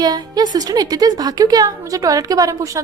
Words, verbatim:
ये सिस्टर ने इतनी तेज भाग क्यों गया? मुझे टॉयलेट के बारे में पूछना